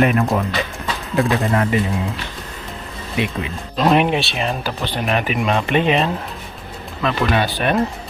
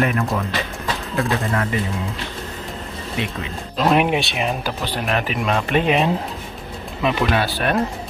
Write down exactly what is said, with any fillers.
Tayo ng konti. Dagdagan natin yung liquid. So ngayon guys yan, tapos na natin ma-apply yan, mapunasan.